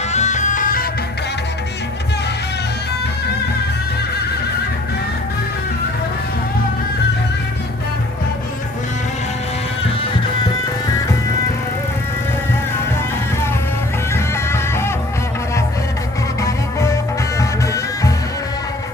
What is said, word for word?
(no speech)